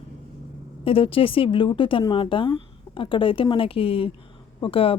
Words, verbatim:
ఇది వచ్చేసి బ్లూటూత్ అన్నమాట. అక్కడైతే మనకి ఒక